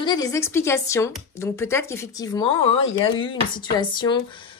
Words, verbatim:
donner des explications. Donc peut-être qu'effectivement, hein, il y a eu une situation